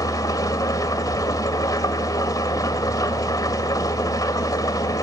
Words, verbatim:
(no speech)